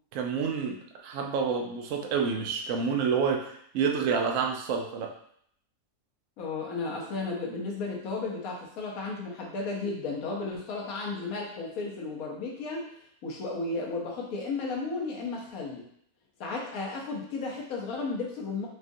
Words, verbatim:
كمون حبة بساط قوي، مش كمون اللي هو يطغي على طعم السلطة، لا. آه، أنا أصل أنا ب بالنسبة للتوابل بتاعة السلطة عندي محددة جدًا، توابل السلطة عندي ملح وفلفل وباربيكيا وشو و وباحط يا إما ليمون يا إما خل، ساعات آ آخد كده حتة صغيرة من دبس الرمان